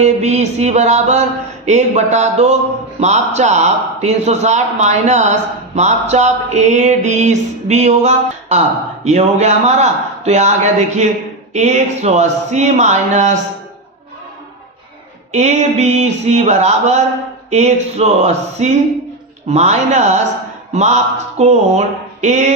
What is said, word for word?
A B C बराबर एक बटा दो माप चाप तीन सौ साठ माइनस माप चाप ए डी बी होगा। अब ये हो गया हमारा, तो यहाँ क्या देखिए एक सौ अस्सी माइनस ए बी सी बराबर एक सौ अस्सी माइनस माप कोण ए